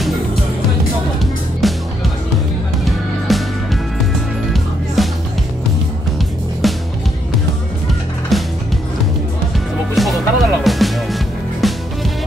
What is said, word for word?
먹고 싶어서 따라달라고.